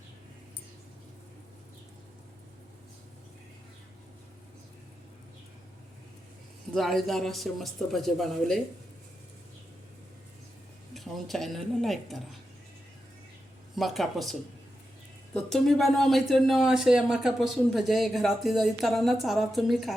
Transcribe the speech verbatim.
जाळीदार असे मस्त भजे बनवले. खाऊन चॅनलला लाईक करा मकापासून. तर तुम्ही बनवा मैत्रिणी असे मकापासून भजे. घरातील इतरांना चारा तुम्ही खा.